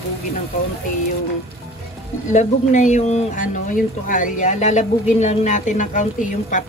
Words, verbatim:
Labugin ng kaunti yung labog na yung ano, yung tuhalya. Lalabugin lang natin ng kaunti yung pat